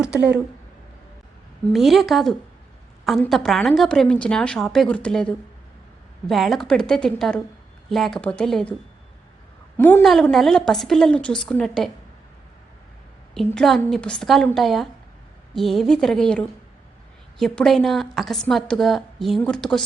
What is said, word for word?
గుర్తులేరు. మీరే కాదు, అంత ప్రాణంగా ప్రేమించిన షాపే గుర్తులేదు. వేళకు పెడితే తింటారు, లేకపోతే లేదు. మూడు నాలుగు నెలల పసిపిల్లలను చూసుకున్నట్టే. ఇంట్లో అన్ని పుస్తకాలుంటాయా? ఏవీ తిరగయ్యరు. ఎప్పుడైనా అకస్మాత్తుగా ఏం గుర్తుకొస్తుంది?